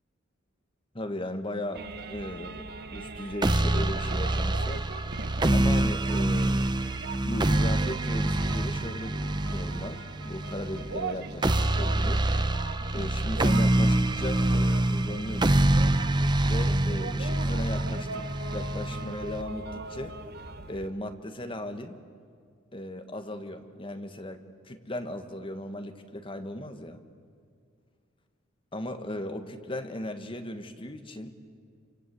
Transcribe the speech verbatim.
Tabii yani bayağı e, üst düzey böyle bir şey yaşansa. Ama hani e, bu zafiyet teorisinde de şöyle bir durum var. Bu kara deliklere yaklaşık çok iyi. E, şimdi sen yaklaştıkça e, uzanıyorsun. Ve e, ışık hızına yaklaştık, yaklaşmaya devam ettikçe e, maddesel halin e, azalıyor. Yani mesela kütlen azalıyor. Normalde kütle kaybolmaz ya. Ama e, o kütlen enerjiye dönüştüğü için